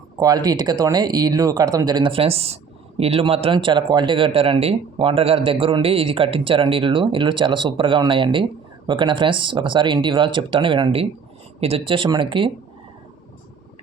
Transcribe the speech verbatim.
Quality ఇటుకతోనే ఈ ఇల్లు కట్టడం జరిగింది ఫ్రెండ్స్. ఇల్లు మాత్రం చాలా క్వాలిటీగా కట్టారండి. ఓనర్ గారి దగ్గరుండి ఇది కట్టించారండి. ఇల్లు ఇల్లు చాలా సూపర్గా ఉన్నాయండి. ఓకేనా ఫ్రెండ్స్, ఒకసారి ఇంటి వివరాలు చెప్తాను వినండి. ఇది వచ్చేసి మనకి